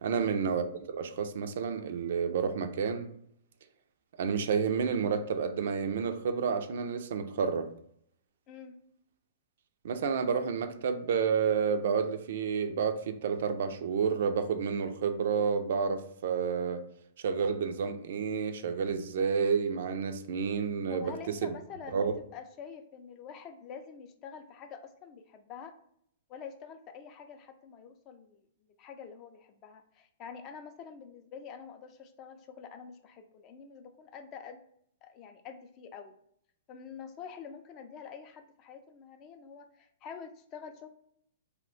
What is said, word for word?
انا من نوعية الاشخاص مثلا اللي بروح مكان، انا مش هيهمني المرتب قد ما هيهمني الخبرة عشان انا لسه متخرج. امم. مثلا انا بروح المكتب، آه، بقعد لي فيه بقعد فيه تلات اربع شهور، باخد منه الخبرة، بعرف آه، شغال بنظام ايه، شغال ازاي مع الناس، مين، آه، طب هل انت بكتسب مثلا خبرات. بتبقى شايف ان الواحد لازم يشتغل في حاجة اصلا بيحبها، ولا يشتغل في اي حاجة لحد ما يوصل للحاجة اللي هو بيحبها؟ يعني انا مثلا بالنسبة لي انا ما اقدرش اشتغل شغل انا مش بحبه، لاني مش بكون قد قد يعني قد فيه قوي. فمن النصايح اللي ممكن اديها لاي حد في حياته المهنية ان هو حاول تشتغل شغل